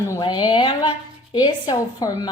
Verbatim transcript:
Manuela, esse é o formato